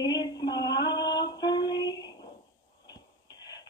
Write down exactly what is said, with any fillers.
It's my offering.